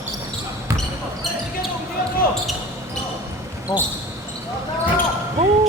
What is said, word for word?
어. 오.